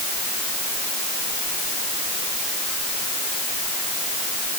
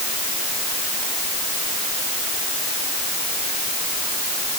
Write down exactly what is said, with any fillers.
(no speech)